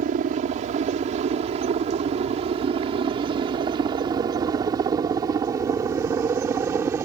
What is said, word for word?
(no speech)